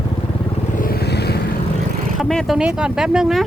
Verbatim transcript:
แม่ตรงนี้ก่อนแป๊บนึงนะ